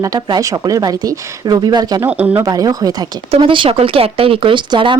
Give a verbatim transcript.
রান্নাটা প্রায় সকলের বাড়িতেই রবিবার কেন অন্য বারেও হয়ে থাকে। তোমাদের সকলকে একটাই রিকোয়েস্ট, যারা